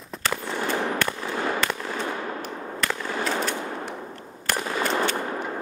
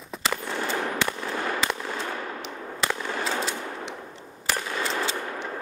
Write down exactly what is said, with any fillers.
(no speech)